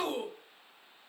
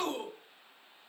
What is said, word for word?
(no speech)